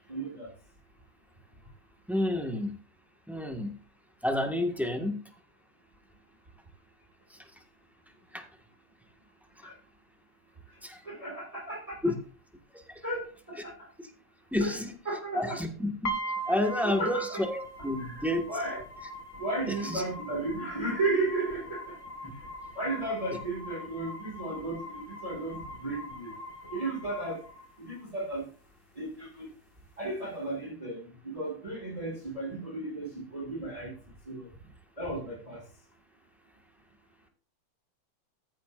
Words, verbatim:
Hmm. Hmm. As an intern, I don't know, I'm just trying to get. Why? Why did you start with an Why did you start as intern? Because this one don't this one don't break me. We need to start as we need to start as a I didn't start as an intern because doing internship, I did only internship or do my I T, so that was my pass.